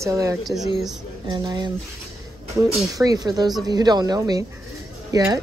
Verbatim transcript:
celiac disease, and I am gluten-free for those of you who don't know me yet.